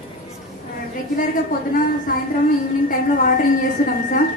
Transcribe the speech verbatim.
Regular గా పొద్దున సాయంత్రం ఈవినింగ్ టైంలో వాటరింగ్ చేస్తున్నాం సార్.